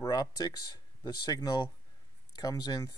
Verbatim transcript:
fiber optics. The signal comes in